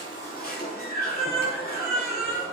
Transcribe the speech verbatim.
(no speech)